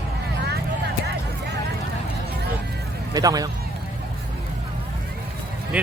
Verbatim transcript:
ไม่ต้องไม่ต้อง